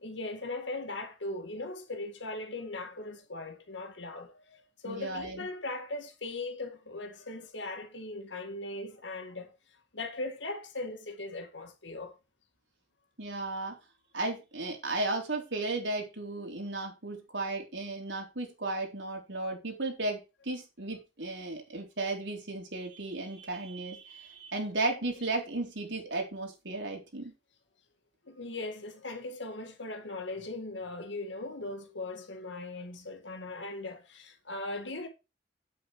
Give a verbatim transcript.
Yes, and I felt that too. You know, spirituality in Nagpur is quiet, not loud. So the Yeah, and people practice faith with sincerity and kindness, and that reflects in the city's atmosphere. yeah, I I also feel that too in Nagpur quiet. Uh, Nagpur is quiet, not loud. People practice with uh, faith, with sincerity and kindness, and that reflects in city's atmosphere, I think. Yes, yes, thank you so much for acknowledging, uh, you know, those words from my end, Sultana. And uh, uh, do you